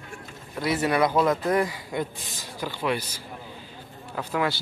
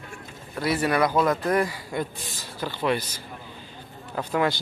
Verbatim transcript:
Rezinalar holati o'ttiz qirq foiz. Avtomashina